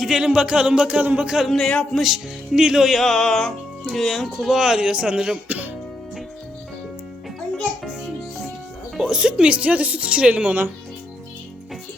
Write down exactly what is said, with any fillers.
Gidelim bakalım bakalım bakalım ne yapmış Nilo ya. Nilo'nun kolu ağrıyor sanırım. O, süt mü istiyor? Hadi süt içirelim ona.